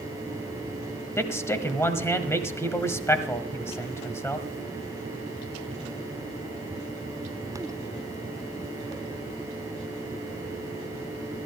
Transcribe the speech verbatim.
Thick stick in one's hand makes people respectful, he was saying to himself.